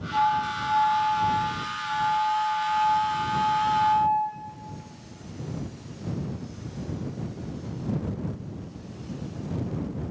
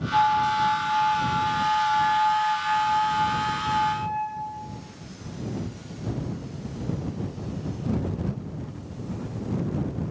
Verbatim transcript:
(no speech)